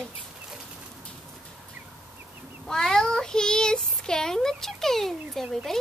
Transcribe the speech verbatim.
while he is scaring the chickens, everybody.